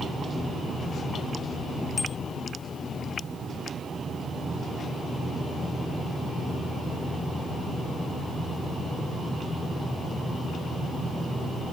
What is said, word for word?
(no speech)